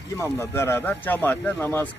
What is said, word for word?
imamla beraber cemaatle namaz